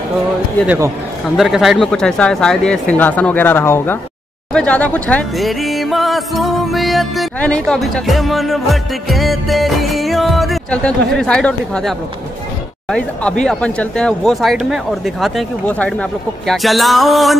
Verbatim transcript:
तो ये देखो अंदर के साइड में कुछ ऐसा है, शायद ये सिंहासन वगैरह रहा होगा। पे ज्यादा कुछ है तेरी मासूमियत है नहीं, तो अभी चलते मन भटके तेरी और चलते हैं दूसरी साइड और दिखाते हैं आप लोग को। गाइस अभी अपन चलते हैं वो साइड में और दिखाते हैं कि वो साइड में आप लोग को क्या चलाओ